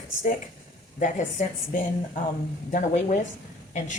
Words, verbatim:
stick that has since been um, done away with and